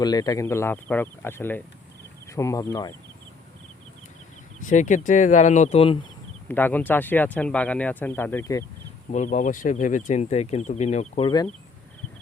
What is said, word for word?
করলে এটা কিন্তু লাভকারক আসলে সম্ভব নয়। সেই ক্ষেত্রে যারা নতুন ড্রাগন চাষি আছেন, বাগানে আছেন, তাদেরকে বলবো অবশ্যই ভেবে চিন্তে কিন্তু বিনিয়োগ করবেন।